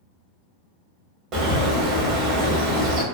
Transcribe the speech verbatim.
(no speech)